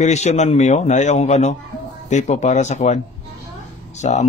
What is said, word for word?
Operation man miyo, na akong kano, tipo para sa kwan. Sa